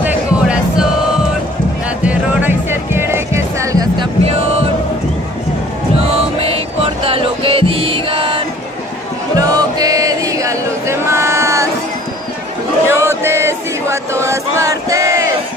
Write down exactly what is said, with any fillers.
De corazón, la terror y ser quiere que salgas campeón. No me importa lo que digan, lo que digan los demás. Yo te sigo a todas partes.